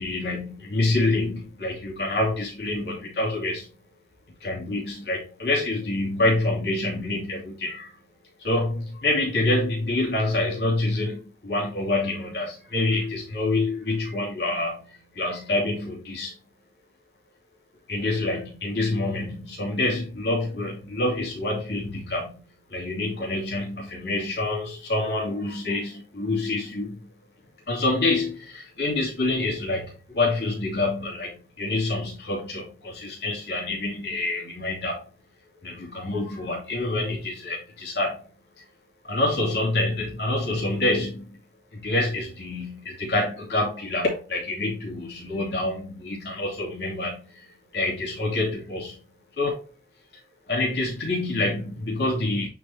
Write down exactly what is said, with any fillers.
the like missing link. Like you can have discipline, but without rest, it can break. Like rest is the quiet foundation beneath everything. So maybe the real, the real answer is not choosing one over the others. Maybe it is knowing which one you are you are starving for this in this like in this moment. Some days love will- love is what fills the gap. Like you need connection, affirmations, someone who says who sees you. And some days indiscipline is like what fills the gap, but like you need some structure, consistency, and even a reminder that you can move forward even when it is uh, it is hard. And also sometimes and also some days the rest is the is the gap, gap pillar. Like you need to slow down, breathe, and also remember that it is okay to pause. So and it is tricky like because the